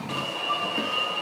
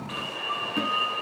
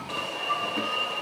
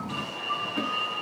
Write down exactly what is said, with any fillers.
(no speech)